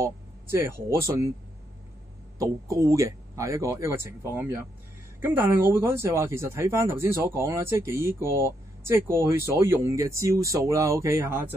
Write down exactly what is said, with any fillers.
即係可信度高嘅啊一個一個情況咁樣。咁但係我會覺得就係話，其實睇翻頭先所講啦，即係幾個即係過去所用嘅招數啦 ，OK 嚇。